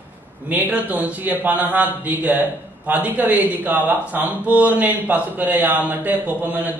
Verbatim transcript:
මීටර තුන්සිය පනහක් දිග පදික වේදිකාවක් සම්පූර්ණයෙන් පසු කර යාමට කොපමණ